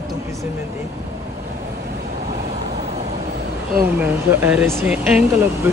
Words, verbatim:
Stupid met dit. Oh mensen, er is geen enkele bus.